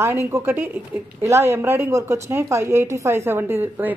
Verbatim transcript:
And ఇంకొకటి ఇలా embroidering work వచ్చినాయి five eighty five seventy rate.